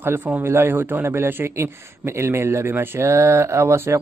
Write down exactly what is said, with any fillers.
خلفهم لا يحيطون بلا شيء من علمه إلا بما شاء وسع